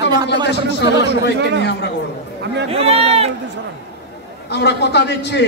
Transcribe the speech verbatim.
সবাইকে নিয়ে আমরা করব। আমরা কথা দিচ্ছি।